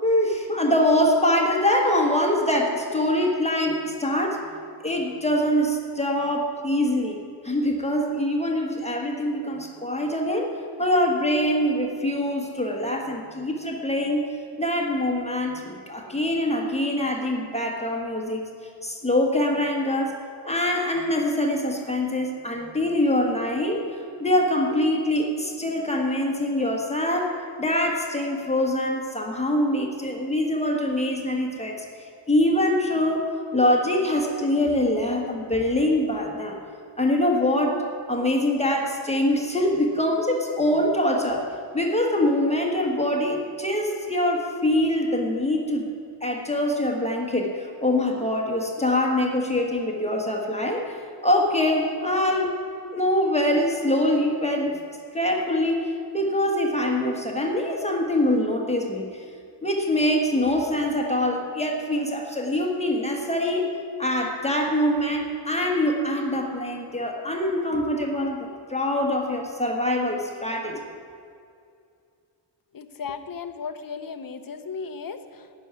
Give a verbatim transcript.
And the worst part is that uh, once that storyline starts, it doesn't stop easily. And because even if everything becomes quiet again, your brain refuses to relax and keeps replaying that moment again and again, adding background music, slow camera angles, and unnecessary suspenses until you're lying. They are completely still convincing yourself that staying frozen somehow makes you invisible to imaginary threats, even though logic has clearly left a building by them. And you know what? Amazing that staying still becomes its own torture because the moment your body just your feel the need to adjust your blanket. Oh my god, you start negotiating with yourself like, okay, I'll move very slowly, very carefully, because if I move suddenly, something will notice me, which makes no sense at all, yet feels absolutely necessary at that moment, and you end up laying there uncomfortable but proud of your survival strategy. Exactly, and what really amazes me is